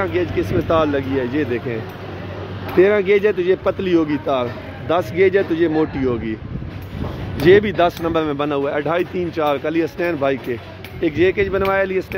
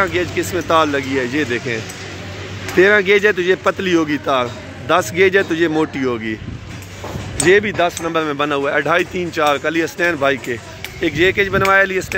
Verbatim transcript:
Gauge की इसमें तार लगी है, ये देखें। तेरह गेज है तो ये पतली होगी तार, दस गेज है तो ये मोटी होगी। ये भी दस नंबर में बना हुआ है, अढ़ाई तीन चार का लिए स्टैंड भाई के। एक ये गेज बनवाया लिए